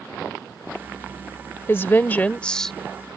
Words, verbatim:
His vengeance